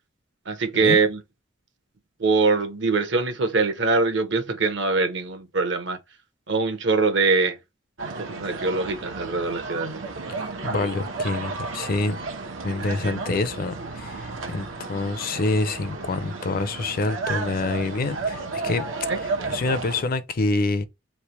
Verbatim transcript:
Así ¿Sí? que por diversión y socializar, yo pienso que no va a haber ningún problema o un chorro de cosas arqueológicas alrededor de la ciudad. Vale, ok. Sí, muy interesante eso. Entonces, en cuanto a social, todo me va a ir bien. Es que ¿Eh? yo soy una persona que